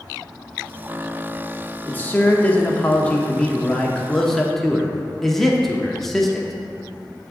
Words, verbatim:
It served as an apology for me to ride close up to her, as if to her assistant.